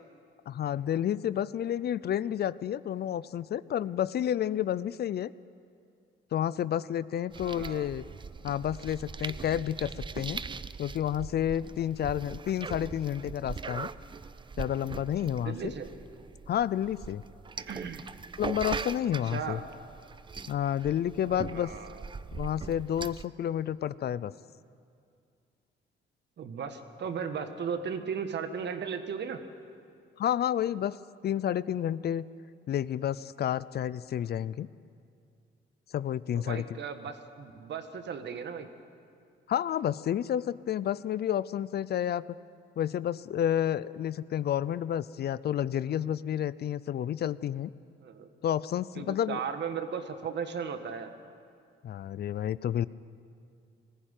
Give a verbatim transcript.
हाँ, दिल्ली से बस मिलेगी, ट्रेन भी जाती है, दोनों ऑप्शन है, पर बस ही ले लेंगे, बस भी सही है। तो वहाँ से बस लेते हैं तो ये, हाँ बस ले सकते हैं, कैब भी कर सकते हैं, क्योंकि वहाँ से तीन चार घंटे, तीन साढ़े तीन घंटे का रास्ता है, ज़्यादा लंबा नहीं है वहाँ दिल्ली से। से। हाँ दिल्ली से लंबा रास्ता नहीं है वहाँ अच्छा। से। हाँ दिल्ली के बाद बस वहाँ से दो सौ किलोमीटर पड़ता है बस। तो बस तो फिर बस तो दो तीन तीन साढ़े तीन घंटे लेती होगी ना। हाँ हाँ वही बस तीन साढ़े तीन घंटे लेगी बस, कार चाहे जिससे भी जाएंगे, सब वही तीन तो भाई साढ़े तीन क- बस बस से चल देंगे ना भाई। हाँ हाँ बस से भी चल सकते हैं, बस में भी ऑप्शन है, चाहे आप वैसे बस अ, ले सकते हैं गवर्नमेंट बस, या तो लग्जरियस बस भी रहती हैं, सब वो भी चलती हैं। तो ऑप्शंस क्योंकि मतलब, कार में मेरे को सफोकेशन होता है। अरे भाई तो बिल्कुल